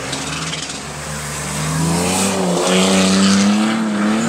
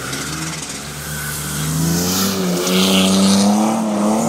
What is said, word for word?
(no speech)